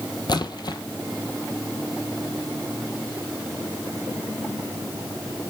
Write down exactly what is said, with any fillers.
(no speech)